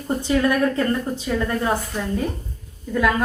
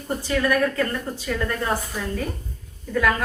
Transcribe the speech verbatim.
కుర్చీల దగ్గర కింద కుర్చీల దగ్గర వస్తుందండి. ఇది లంగా